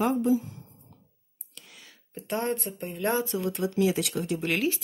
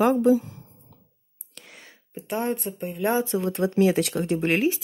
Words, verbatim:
как бы пытаются, появляются вот в отметочках, где были листья.